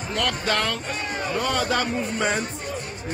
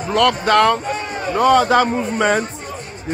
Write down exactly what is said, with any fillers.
lockdown, no other movement.